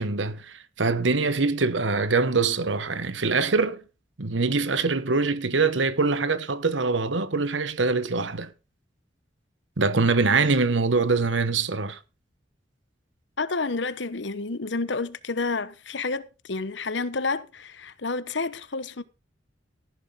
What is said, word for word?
من ده. فالدنيا فيه بتبقى جامدة الصراحة، يعني في الآخر بنيجي في آخر البروجكت كده تلاقي كل حاجة اتحطت على بعضها، كل حاجة اشتغلت لوحدها. ده كنا بنعاني من الموضوع ده زمان الصراحة. اه طبعا دلوقتي ب- يعني زي ما انت قلت كده في حاجات يعني حاليا طلعت لو بتساعد خالص في